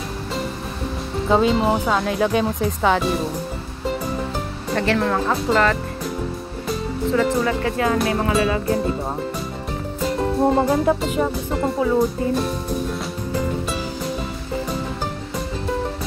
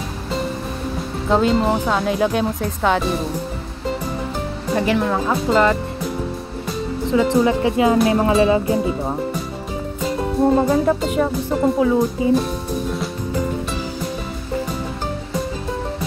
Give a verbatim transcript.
gawin mo sa ano, ilagay mo sa study room. Lagyan mo ng aklat. Sulat-sulat ka dyan. May mga lalagyan, di ba? Oh, maganda pa siya. Gusto kong pulutin.